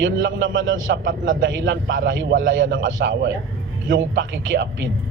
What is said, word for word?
Yun lang naman ang sapat na dahilan para hiwalayan ng asawa eh. Yung pakikiapid.